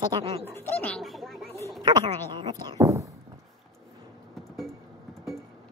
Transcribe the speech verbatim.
Take out the run. How the hell are you? Let's go.